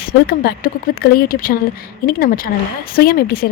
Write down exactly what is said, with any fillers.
Welcome back to cook with Kalai YouTube channel. இன்றைக்கி நம்ம சேனலில் சுயம் எப்படி செய்ய